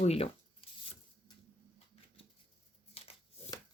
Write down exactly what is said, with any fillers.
хвилю.